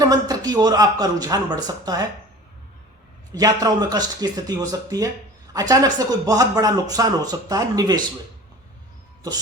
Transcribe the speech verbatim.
मंत्र की ओर आपका रुझान बढ़ सकता है। यात्राओं में कष्ट की स्थिति हो सकती है। अचानक से कोई बहुत बड़ा नुकसान हो सकता है निवेश में।